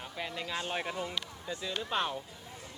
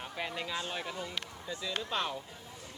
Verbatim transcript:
แฟนในงานลอยกระทงจะเจอหรือเปล่า